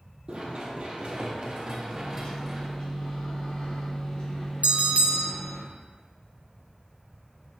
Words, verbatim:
(no speech)